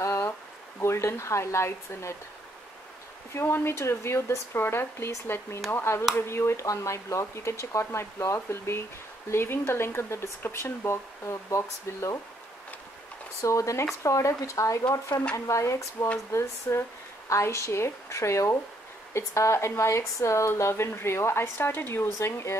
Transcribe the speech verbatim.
uh, golden highlights in it. If you want me to review this product, please let me know. I will review it on my blog. You can check out my blog. We'll be leaving the link in the description box, uh, box below. So the next product which I got from N Y X was this uh, eye shade Trio. It's a N Y X uh, Love in Rio. I started using it.